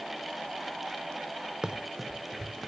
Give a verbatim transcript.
(no speech)